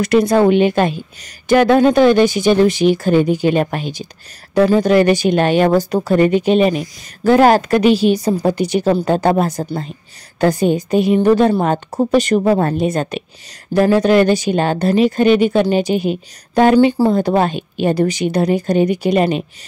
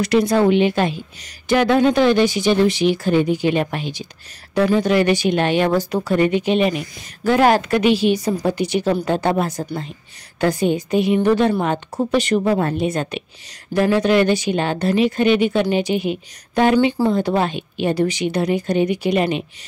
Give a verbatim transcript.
गोष्टींचा उल्लेख आहे ज्या धनत्रयोदशीच्या दिवशी खरेदी केल्या पाहिजेत। धनत्रयोदशीला या वस्तू खरेदी केल्याने घरात कधीही संपत्तीची कमतरता भासत नाही, तसेच ते हिंदू धर्मात खूप शुभ मानले जाते। धनत्रयोदशीला धने खरेदी करण्याचेही धार्मिक महत्त्व आहे। या दिवशी धने खरेदी केल्याने